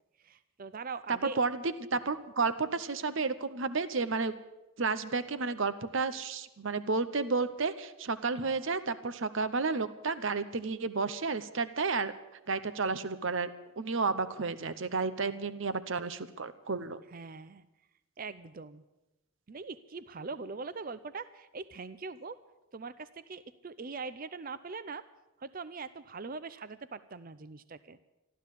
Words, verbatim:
তো দাঁড়াও তারপর আগে। পরের দিন তারপর গল্পটা শেষ হবে এরকম ভাবে যে মানে ফ্ল্যাশব্যাকে মানে গল্পটা স- মানে বলতে বলতে সকাল হয়ে যায়, তারপর সকালবেলা লোকটা গাড়িতে গিয়ে বসে আর স্টার্ট দেয় আর গাড়িটা চলা শুরু করে, আর উনিও অবাক হয়ে যায় যে গাড়িটা এমনি এমনি আবার চলা শুরু কর- করলো। হ্যাঁ, একদম। নেই, কি ভালো হলো বলো তো গল্পটা। এই থ্যাংক ইউ গো, তোমার কাছ থেকে একটু এই আইডিয়াটা না পেলে না হয়তো আমি এত ভালোভাবে সাজাতে পারতাম না জিনিসটাকে।